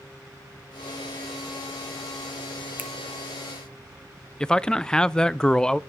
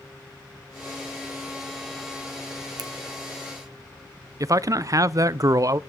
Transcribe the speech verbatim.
If I cannot have that girl, I